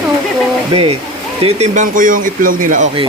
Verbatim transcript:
Opo. Be, titimbang ko yung itlog nila, okay.